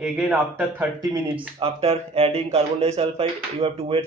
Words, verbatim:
again after thirty minutes after adding carbon disulfide you have to wait